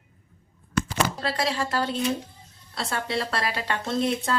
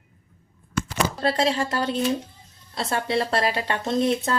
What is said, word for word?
अशा प्रकारे हातावर घेऊन असा आपल्याला पराठा टाकून घ्यायचा.